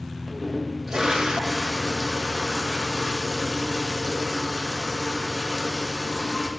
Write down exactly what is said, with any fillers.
(no speech)